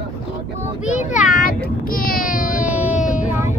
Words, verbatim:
वो भी रात के